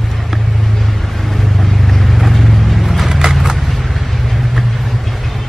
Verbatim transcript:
(no speech)